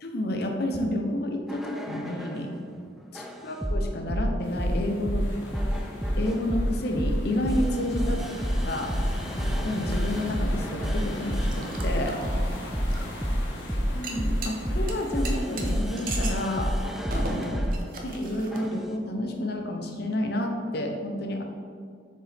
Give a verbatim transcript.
多分やっぱりその旅行行った時に、中学校しか習ってない英語の英語のくせに意外に通じたっていうのが、なんか自分の中ですごい大きくて、あ、これは全然私したらいろいろ楽しくなるかもしれないなって本当に